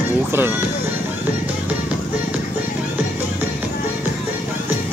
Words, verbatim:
ഊഫറാണ്.